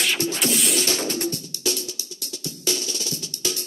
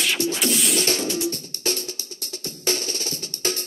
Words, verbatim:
(no speech)